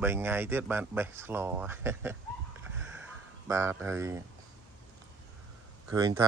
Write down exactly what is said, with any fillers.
bảy ngày tiết bạn bè lò bà thầy khơi